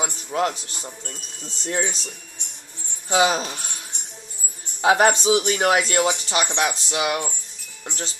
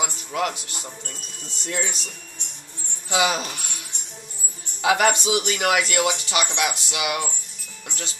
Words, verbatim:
on drugs or something. Seriously. I have absolutely no idea what to talk about, so I'm just